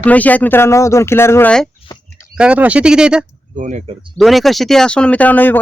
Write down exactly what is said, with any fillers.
म्हशी आहेत मित्रांनो, दोन खिलार जोड आहे. काका तुम्हाला शेती किती आहे इथं? दोन एकर दोन एकर शेती असून मित्रांनो